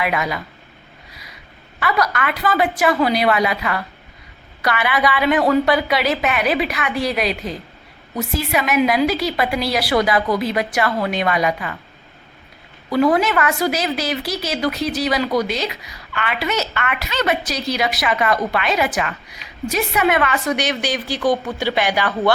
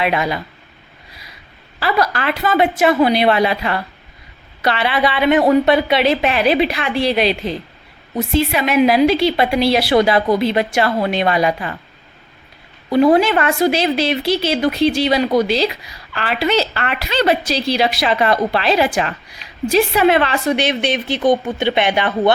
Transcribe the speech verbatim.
डाला। अब आठवां बच्चा होने वाला था। कारागार में उन पर कड़े पहरे बिठा दिए गए थे। उसी समय नंद की पत्नी यशोदा को भी बच्चा होने वाला था। उन्होंने वासुदेव देवकी के दुखी जीवन को देख आठवें आठवें बच्चे की रक्षा का उपाय रचा। जिस समय वासुदेव देवकी को पुत्र पैदा हुआ,